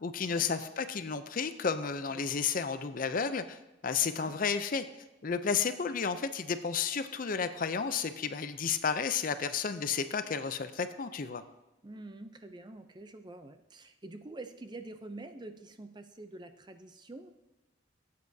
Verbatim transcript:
ou qui ne savent pas qu'ils l'ont pris, comme euh, dans les essais en double aveugle, bah, c'est un vrai effet. Le placebo, lui, en fait, il dépend surtout de la croyance et puis bah, il disparaît si la personne ne sait pas qu'elle reçoit le traitement, tu vois. Mhm, très bien, ok, je vois, ouais. Et du coup, est-ce qu'il y a des remèdes qui sont passés de la tradition